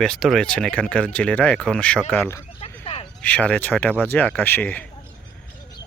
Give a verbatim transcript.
ব্যস্ত রয়েছেন এখানকার জেলেরা। এখন সকাল সাড়ে ছয়টা বাজে, আকাশে